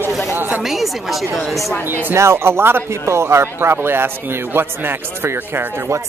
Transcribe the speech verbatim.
It's amazing what she does. Now, a lot of people are probably asking you, what's next for your character? What's